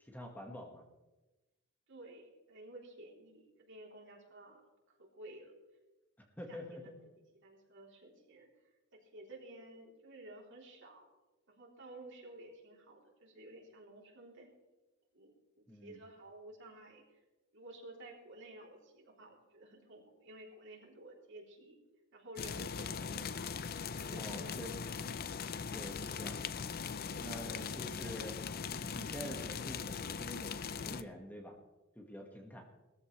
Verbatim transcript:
提倡环保嘛。对，呃，因为便宜，这边公交车可贵了，夏天的自己骑单车省钱，而且这边就是人很少，然后道路修的也挺好的，就是有点像农村呗。嗯，你骑着嗯，毫无障碍。如果说在国内让我骑的话，我就觉得很痛苦，因为国内很多阶梯，然后人又特别多。哦，确实，对，是这样的。那就是你现在的城市可能是那种平原，对吧？就比较平坦。